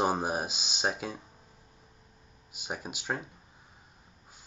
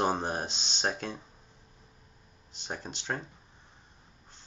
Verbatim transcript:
on the second second string,